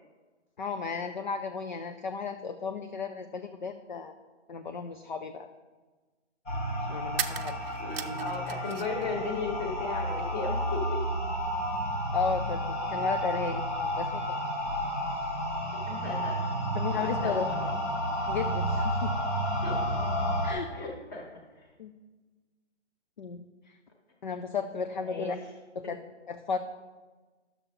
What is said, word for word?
اه، ما انا دول عجبوني، يعني انا الكام واحده انت قلتهم لي كده بالنسبه لي جداد، آه، انا بقولهم لاصحابي بقى عشان اعمل لهم حاجه. اه، بتاعت البرجر دي اللي كلتيها عجبتني قوي. اه كنت كان ولد قالها لي بس ما كان بيحاول يستوعبها جدا. مم. انا انبسطت بالحلقه دي، لا ماشي. كانت كانت فن.